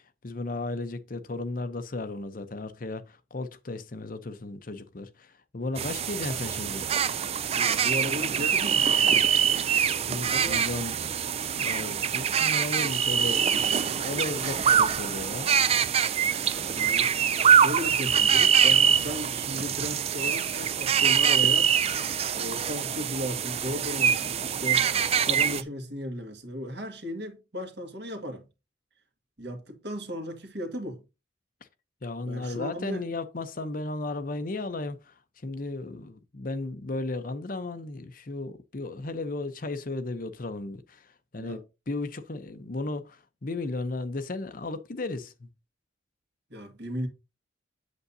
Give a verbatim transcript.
Biz buna ailecek de torunlar da sığar buna zaten. Arkaya koltukta istemez otursun çocuklar. Buna kaç diyeceksin sen şimdi? Bu arada bir diyor ki Allah'ım üç bin lira vermiş öyle. Oraya uzak tutuyorsun ya. Böyle bir şey yapıyoruz. Ben sen şimdi trafik olarak aktığım arabaya şanslı bulasın, doğru işte taban döşemesini yenilemesini, her şeyini baştan sona yaparım. Yaptıktan sonraki fiyatı bu. Ya Ben onlar şu zaten anda yapmazsam ben onu arabayı niye alayım? Şimdi ben böyle kandıramam. Şu bir, hele bir o çay söyle de bir oturalım. Yani ya bir buçuk bunu bir milyona desen alıp gideriz. ya bir mil